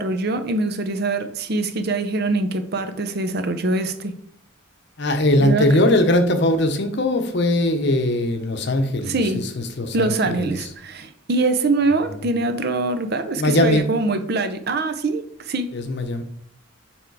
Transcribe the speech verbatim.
desarrolló y me gustaría saber si es que ya dijeron en qué parte se desarrolló este. Ah, el Creo anterior, el que Grand Theft Auto cinco, fue eh, en Los Ángeles, sí, eso es Los Los Ángeles. Ángeles. Y ese nuevo tiene otro lugar, es que se veía Miami, como muy playa. Ah, sí, sí. es Miami.